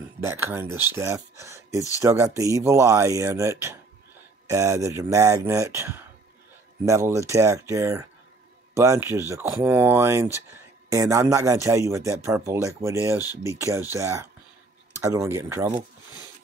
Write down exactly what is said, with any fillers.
that kind of stuff. It's still got the evil eye in it. Uh, there's a magnet, metal detector, bunches of coins, and I'm not going to tell you what that purple liquid is because uh, I don't want to get in trouble.